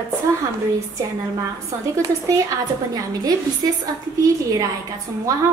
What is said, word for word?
हाम्रो यस च्यानलमा सधैँको जस्तै आज पनि हामीले विशेष अतिथि लिएर आएका छौं। उहाँ